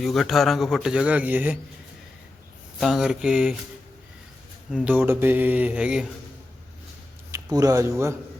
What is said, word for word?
ਜੂਗਾ ਅਠਾਰਾਂ ਕੁ ਫੁੱਟ ਜਗ੍ਹਾ ਹੈਗੀ ਇਹ, ਤਾਂ ਕਰਕੇ ਦੋ ਡੱਬੇ ਹੈਗੇ ਪੂਰਾ ਆ ਜਾਊਗਾ।